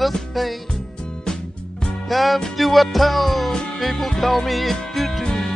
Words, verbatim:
the same. Come do what tell people tell me to do.